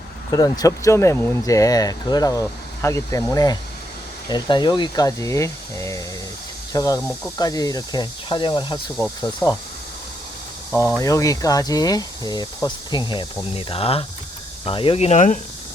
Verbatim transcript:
그런 접점의 문제 그거라고 하기 때문에 일단 여기까지 예, 제가 뭐 끝까지 이렇게 촬영을 할 수가 없어서 어, 여기까지 예, 포스팅해 봅니다. 아, 여기는